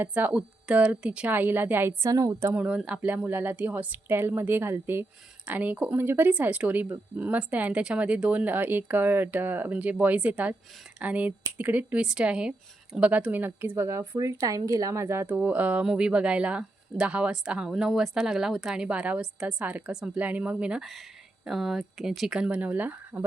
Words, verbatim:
त्याचा उत्तर तिच्या आईला द्यायचं नव्हतं म्हणून आपल्या मुलाला ती हॉस्टेलमध्ये घालते आणि खूप म्हणजे बरीच आहे स्टोरी, मस्त आहे. आणि त्याच्यामध्ये दोन एक म्हणजे बॉईज येतात आणि तिकडे ट्विस्ट आहे. बघा तुम्ही नक्कीच बघा. फुल टाईम गेला माझा तो मूवी बघायला. दहा वाजता हां नऊ वाजता लागला होता आणि बारा वाजता सारखं संपलं आणि मग मी ना चिकन बनवला.